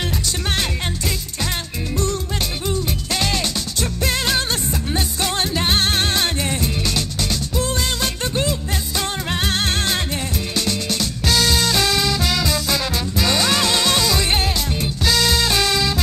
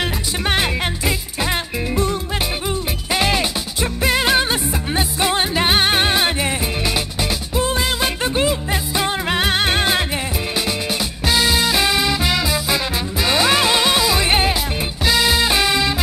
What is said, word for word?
(no speech)